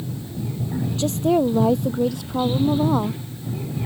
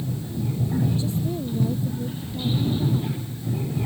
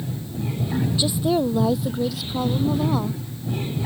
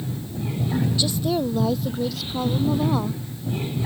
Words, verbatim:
Just there lies the greatest problem of all.